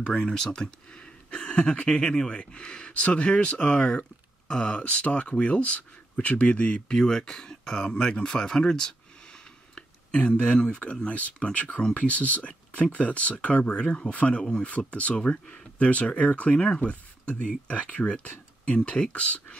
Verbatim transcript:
brain or something. Okay, anyway, so there's our uh, stock wheels, which would be the Buick uh, Magnum five hundreds. And then we've got a nice bunch of chrome pieces. I think that's a carburetor. We'll find out when we flip this over. There's our air cleaner with the accurate intakes.